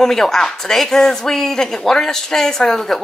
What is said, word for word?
when we go out today because we didn't get water yesterday, so I gotta go get